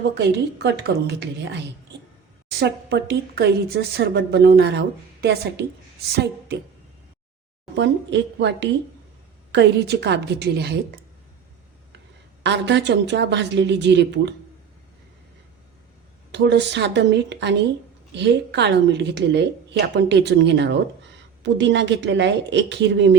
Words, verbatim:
व कैरी कट करून घेतलेली आहे. चटपटीत कैरीचं सरबत बनवणार आहोत. त्यासाठी साहित्य आपण एक वाटी कैरीचे काप घेतलेले आहेत, अर्धा चमचा भाजलेली जिरेपूड, थोडं साधं मीठ आणि हे काळं मीठ घेतलेलं आहे, हे आपण टेचून घेणार आहोत. पुदिना घेतलेला आहे, एक हिरवी मिरची